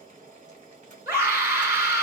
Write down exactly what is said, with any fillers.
(no speech)